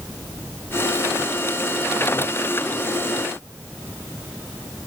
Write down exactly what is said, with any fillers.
(no speech)